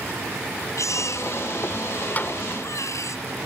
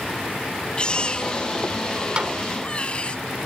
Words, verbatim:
(no speech)